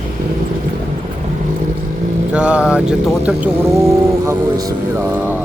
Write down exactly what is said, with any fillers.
자, 이제 또 호텔 쪽으로 가고 있습니다.